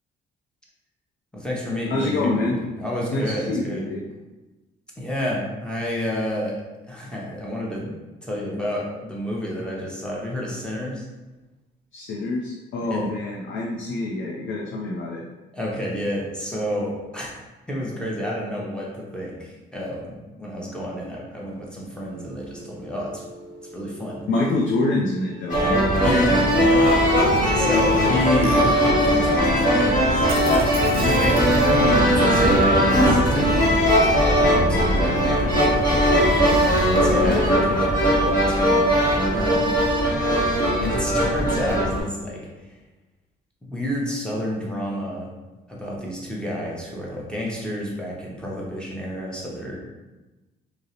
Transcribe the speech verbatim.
Well, thanks for meeting How's it with going, me. man? Oh, it's Nice to good, see it's you, good. dude. Yeah, I uh I wanted to tell you about the movie that I just saw. Have you heard of Sinners? Sinners? Oh Yeah. man, I haven't seen it yet. You gotta tell me about it. Okay, yeah. So it was crazy. I didn't know what to think. Um when I was going in, I, I went with some friends and they just told me, "Oh, it's it's really fun." Michael Jordan's in it though, right? Yeah. So he he basically just uh, um sort of like narrative as he had working with the Lakers for a while. Um, and it starts out as this like weird Southern drama about these two guys who are like gangsters back in Prohibition era. So they're